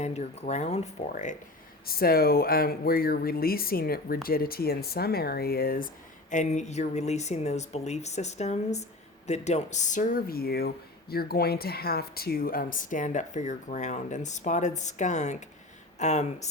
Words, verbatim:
and your ground for it. So um, where you're releasing rigidity in some areas and you're releasing those belief systems that don't serve you, you're going to have to um, stand up for your ground. And Spotted Skunk um,